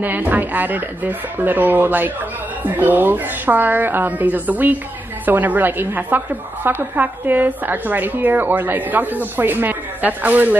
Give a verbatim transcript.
Then I added this little like goals chart, um, days of the week. So whenever like Amy has soccer soccer practice, I can write it here, or like doctor's appointment. That's our list.